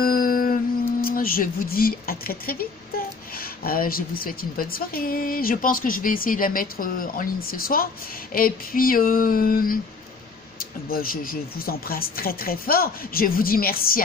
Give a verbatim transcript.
Euh, je vous dis à très très vite. Euh, je vous souhaite une bonne soirée. Je pense que je vais essayer de la mettre euh, en ligne ce soir. Et puis, euh, bah, je, je vous embrasse très très fort. Je vous dis merci.